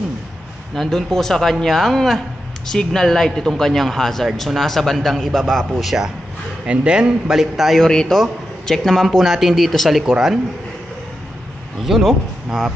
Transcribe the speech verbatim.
Nandun po sa kanyang signal light itong kanyang hazard. So nasa bandang ibaba po siya. And then balik tayo rito. Check naman po natin dito sa likuran. Ayun oh.